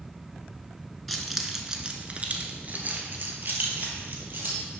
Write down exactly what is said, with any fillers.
(no speech)